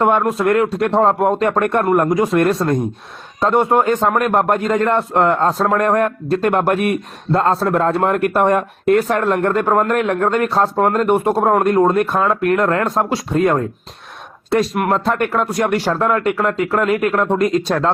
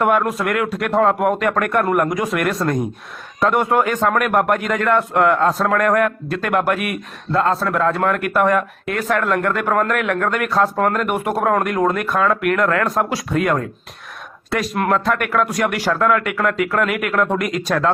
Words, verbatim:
ਐਤਵਾਰ ਨੂੰ ਸਵੇਰੇ ਉੱਠ ਕੇ ਥੌਲਾ ਪਵਾਓ ਤੇ ਆਪਣੇ ਘਰ ਨੂੰ ਲੰਘ ਜਾਓ ਸਵੇਰੇ ਸਨੇਹੀ। ਤਾਂ ਦੋਸਤੋ ਇਹ ਸਾਹਮਣੇ ਬਾਬਾ ਜੀ ਦਾ ਜਿਹੜਾ ਆਸਣ ਬਣਿਆ ਹੋਇਆ, ਜਿੱਥੇ ਬਾਬਾ ਜੀ ਦਾ ਆਸਣ ਵਿਰਾਜਮਾਨ ਕੀਤਾ ਹੋਇਆ, ਇਸ ਸਾਈਡ ਲੰਗਰ ਦੇ ਪ੍ਰਬੰਧ ਨੇ। ਲੰਗਰ ਦੇ ਵੀ ਖਾਸ ਪ੍ਰਬੰਧ ਨੇ ਦੋਸਤੋ, ਘਬਰਾਉਣ ਦੀ ਲੋੜ ਨਹੀਂ। ਖਾਣ ਪੀਣ ਰਹਿਣ ਸਭ ਕੁਝ ਫ੍ਰੀ ਆਵੇ ਤੇ ਮੱਥਾ ਟੇਕਣਾ ਤੁਸੀਂ ਆਪਣੀ ਸ਼ਰਧਾ ਨਾਲ ਟੇਕਣਾ, ਟੇਕਣਾ ਨਹੀਂ ਟੇਕਣਾ ਤੁਹਾਡੀ ਇੱਛਾ ਹੈ।